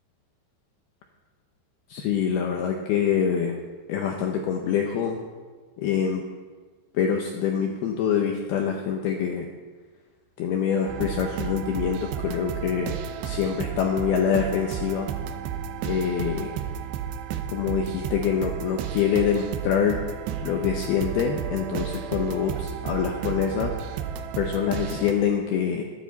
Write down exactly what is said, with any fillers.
Sí, la verdad que es bastante complejo, em, pero desde mi punto de vista, la gente que tiene miedo a expresar sus sentimientos creo que siempre está muy a la defensiva. Eh, como dijiste que no, no quiere demostrar lo que siente, entonces cuando vos hablas con esas personas y sienten que